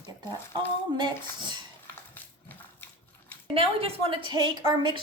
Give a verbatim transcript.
Get that all mixed. Now we just want to take our mixture